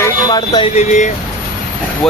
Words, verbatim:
Wait ಮಾಡ್ತಾ ಇದೀವಿ.